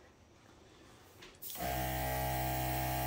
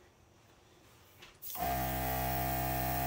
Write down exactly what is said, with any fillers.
(no speech)